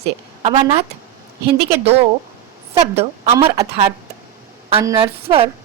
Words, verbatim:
से अमरनाथ हिंदी के दो शब्द अमर अर्थात अनस्वर